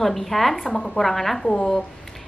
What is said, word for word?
kelebihan sama kekurangan aku.